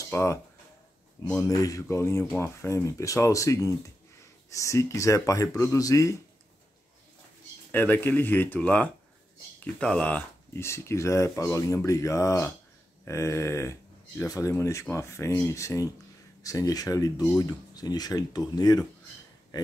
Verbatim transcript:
para o manejo de galinha com a fêmea. Pessoal, é o seguinte, se quiser para reproduzir, é daquele jeito lá que tá lá. E se quiser para a galinha brigar, é, quiser fazer manejo com a fêmea sem, sem deixar ele doido, sem deixar ele torneiro,